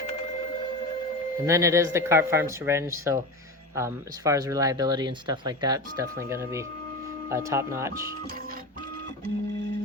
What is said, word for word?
And then it is the Carp Farm syringe, so um, as far as reliability and stuff like that, it's definitely going to be uh, top notch.